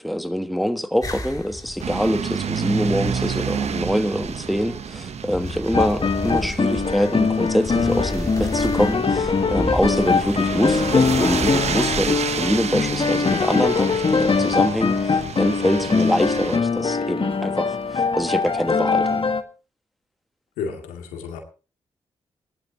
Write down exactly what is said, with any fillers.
Ja, also wenn ich morgens aufwache, ist es egal, ob es jetzt um sieben Uhr morgens ist oder um neun oder um zehn. Ähm, ich habe immer immer Schwierigkeiten, grundsätzlich aus'm Bett zu kommen, ähm, außer wenn ich wirklich muss. Wenn ich wirklich wirklich muss, weil ich Termine beispielsweise mit anderen habe, die damit zusammenhängen, dann fällt's mir leichter, weil ich das eben einfach also, ich habe ja keine Wahl dann. Ja, dann ist ja so 'ne